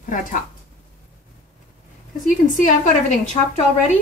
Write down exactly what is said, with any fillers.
put on top. As you can see, I've got everything chopped already.